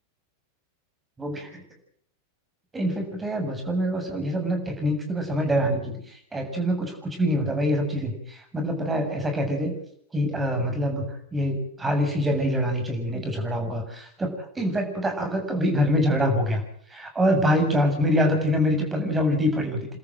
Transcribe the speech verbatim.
वो इनफैक्ट पता है यार, बचपन में बस ये सब ना टेक्निक्स तो बस हमें डराने की, एक्चुअल में कुछ कुछ भी नहीं होता भाई ये सब चीजें। मतलब पता है ऐसा कहते थे कि अ, मतलब ये खाली सीजन नहीं लड़ानी चाहिए, नहीं तो झगड़ा होगा। तब इनफैक्ट पता है, अगर कभी घर में झगड़ा हो गया और बाई चांस मेरी आदत थी ना, मेरी चप्पल हमेशा उल्टी ही पड़ी होती थी,